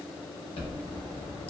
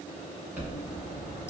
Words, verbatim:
(no speech)